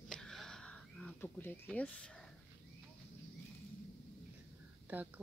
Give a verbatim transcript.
погулять в лес. Так,